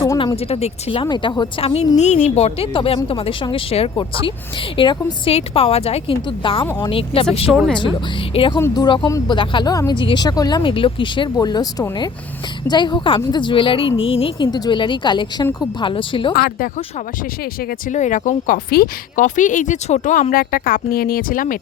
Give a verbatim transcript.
Stone আমি যেটা দেখছিলাম এটা হচ্ছে, আমি নিইনি বটে, তবে আমি তোমাদের সঙ্গে শেয়ার করছি। এরকম সেট পাওয়া যায় কিন্তু দাম অনেকটা বেশি ছিল। এরকম দু রকম দেখালো, আমি জিজ্ঞাসা করলাম এগুলো কিসের, বললো স্টোনের। যাই হোক, আমি তো জুয়েলারি নিইনি, কিন্তু জুয়েলারি কালেকশন খুব ভালো ছিল। আর দেখো সবার শেষে এসে গেছিলো এরকম কফি কফি এই যে ছোট আমরা একটা কাপ নিয়ে নিয়েছিলাম,